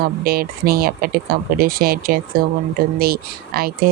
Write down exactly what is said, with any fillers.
అప్డేట్స్ని ఎప్పటికప్పుడు షేర్ చేస్తూ ఉంటుంది. అయితే